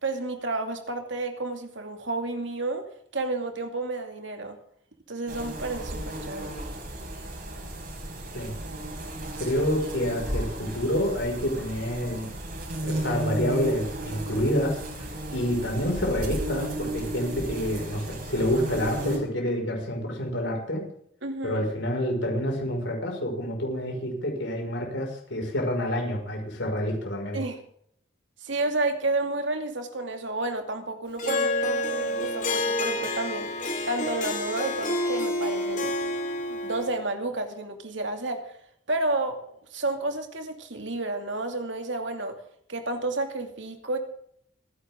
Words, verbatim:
pues mi trabajo es parte de como si fuera un hobby mío que al mismo tiempo me da dinero. Entonces eso me parece súper chévere. Sí. Creo que hacia el futuro hay que tener estas variables incluidas y también ser realistas, porque hay gente que, no sé, si le gusta el arte, se quiere dedicar cien por ciento al arte, pero al final termina siendo un fracaso, como tú me dijiste que hay marcas que cierran al año, hay que ser realista también. Eh, Sí, o sea, hay que ser muy realistas con eso. Bueno, tampoco uno puede hacer todo lo que le gusta, porque por ejemplo también, tanto en la moda hay cosas que me parecen, no sé, malucas, que no quisiera hacer. Pero son cosas que se equilibran, ¿no? O sea, uno dice, bueno, ¿qué tanto sacrifico